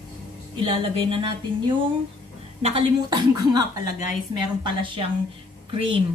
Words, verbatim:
Ilalagay na natin yung, nakalimutan ko nga pala guys, meron pala siyang cream.